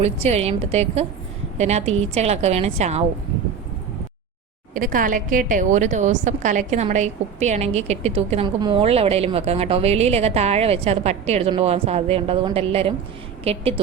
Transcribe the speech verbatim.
കുളിച്ച് കഴിയുമ്പോഴത്തേക്ക് ഇതിനകത്ത് ഈച്ചകളൊക്കെ വീണ് ചാവും. ഇത് കലക്കിയിട്ട് ഒരു ദിവസം കലക്കി നമ്മുടെ ഈ കുപ്പിയാണെങ്കിൽ കെട്ടി തൂക്കി നമുക്ക് മുകളിൽ എവിടെയെങ്കിലും വെക്കാം കേട്ടോ. വെളിയിലൊക്കെ താഴെ വെച്ചാൽ അത് പട്ടി എടുത്തുകൊണ്ട് പോകാൻ സാധ്യതയുണ്ട്. അതുകൊണ്ട് എല്ലാവരും കെട്ടി